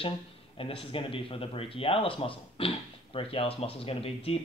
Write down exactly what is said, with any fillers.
and this is going to be for the brachialis muscle. Brachialis muscle is going to be deep